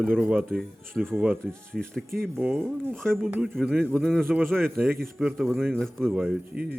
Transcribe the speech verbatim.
полірувати, шліфувати ці стики, бо ну, хай будуть, вони, вони не заважають, на якість спирту вони не впливають. І